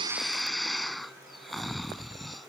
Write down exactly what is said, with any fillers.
(no speech)